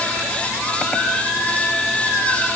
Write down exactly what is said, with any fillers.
(no speech)